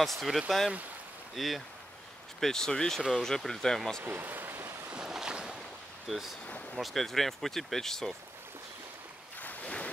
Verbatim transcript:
В двенадцать вылетаем и в пять часов вечера уже прилетаем в Москву. То есть, можно сказать, время в пути пять часов.